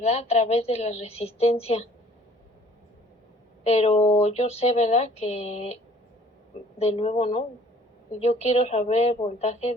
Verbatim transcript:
¿verdad? A través de la resistencia. Pero yo sé, ¿verdad? Que de nuevo, ¿no? Yo quiero saber el voltaje